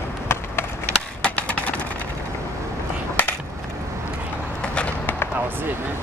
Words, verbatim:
That was it, man.